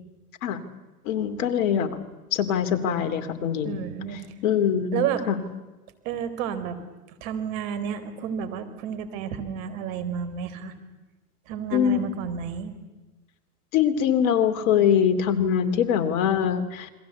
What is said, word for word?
ค่ะ อืม ก็เลยแบบสบาย ๆ เลยค่ะคุณหญิง อืม อืม แล้วแบบ ค่ะ เออ ก่อนแบบทำงานเนี้ย คุณแบบว่าคุณกระแตทำงานอะไรมาไหมคะ ทำงาอืนอะไรมาก่อนม ไหม? จริง ๆ เราเคยทำงานที่แบบว่า